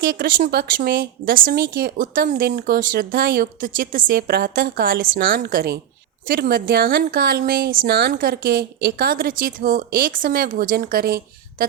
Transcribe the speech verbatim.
के कृष्ण पक्ष में दशमी के उत्तम दिन को श्रद्धा युक्त चित्त से प्रातः काल स्नान करें। फिर मध्याह्न काल में स्नान करके एकाग्रचित हो एक समय भोजन करें